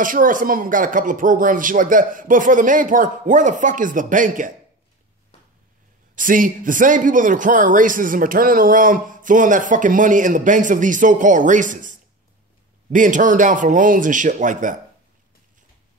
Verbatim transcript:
Sure, some of them got a couple of programs and shit like that. But for the main part, where the fuck is the bank at? See, the same people that are crying racism are turning around, throwing that fucking money in the banks of these so-called racists. Being turned down for loans and shit like that.